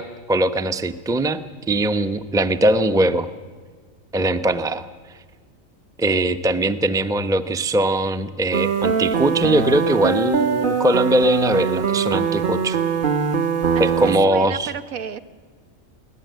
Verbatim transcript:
colocan aceituna y un- la mitad de un huevo en la empanada. Eh, también tenemos lo que son eh, anticuchos, yo creo que igual en Colombia deben haber los que son anticuchos. Es Me como, suena, pero que